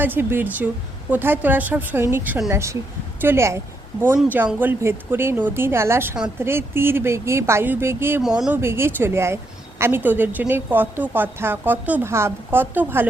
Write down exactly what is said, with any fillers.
মাঝে বীর্যু, কোথায় তোরা সব সৈনিক সন্ন্যাসী? চলে আয়। বন জঙ্গল ভেদ করে নদী নালা সাঁতরে তীর বেগে বায়ু বেগে মনোবেগে চলে আয়। আমি তোদের জন্য কত কথা, কত ভাব, কত ভালো